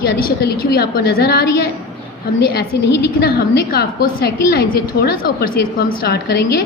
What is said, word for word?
यानी शक्ल लिखी हुई आपको नज़र आ रही है। हमने ऐसे नहीं लिखना, हमने काफ को सेकंड लाइन से थोड़ा सा ऊपर से इसको हम स्टार्ट करेंगे